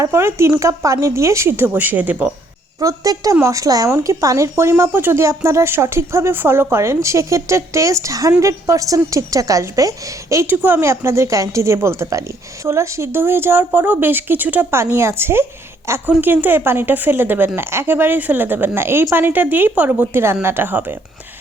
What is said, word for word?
তারপরে তিন কাপ পানি দিয়ে সিদ্ধ বসিয়ে দেব। প্রত্যেকটা মশলা এমনকি পানির পরিমাপও যদি আপনারা সঠিকভাবে ফলো করেন সেক্ষেত্রে টেস্ট হান্ড্রেড পারসেন্ট ঠিকঠাক আসবে, এইটুকু আমি আপনাদের গ্যারান্টি দিয়ে বলতে পারি। ছোলা সিদ্ধ হয়ে যাওয়ার পরও বেশ কিছুটা পানি আছে, এখন কিন্তু এই পানিটা ফেলে দেবেন না, একেবারেই ফেলে দেবেন না। এই পানিটা দিয়েই পরবর্তী রান্নাটা হবে।